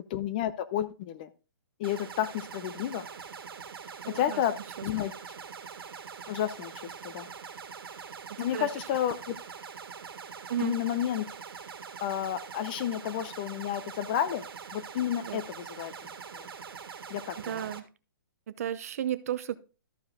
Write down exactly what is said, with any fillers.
будто у меня это отняли. И это так несправедливо. Хотя это Почему? ну, ужасное чувство, да. Но мне кажется, что вот Мгм. именно момент а, ощущения того, что у меня это забрали, вот именно Да. это вызывает беспокойство. Я как думаю. Да. Это ощущение того, что